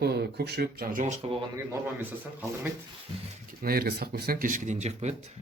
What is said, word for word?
көкшөп жаңағы жоңышқа болғаннан кейін нормамен салсаң қалдырмайды. Мына жерге салып қойсаң кешке дейін жеп қояды.